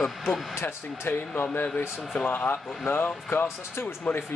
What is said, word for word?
a bug testing team or maybe something like that, but no, of course, that's too much money for you.